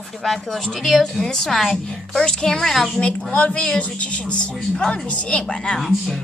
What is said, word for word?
Divine Pillars Studios, and this is my first camera, and I'll be making a lot of videos, which you should probably be seeing by now.